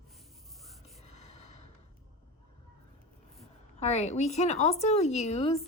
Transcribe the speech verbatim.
All right, we can also use